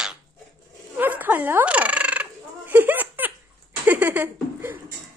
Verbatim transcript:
What color?